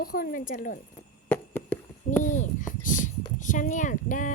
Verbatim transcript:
ทุกคนมันจะหล่นนี่ฉันอยากได้